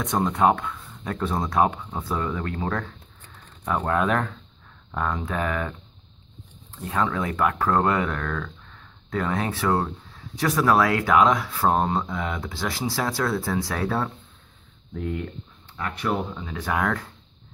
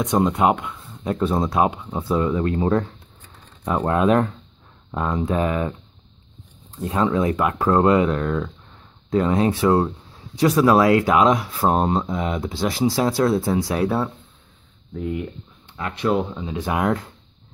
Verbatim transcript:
It's on the top. It goes on the top of the, the wee motor, that wire there, and uh, you can't really back probe it or do anything. So just in the live data from uh, the position sensor that's inside that, the actual and the desired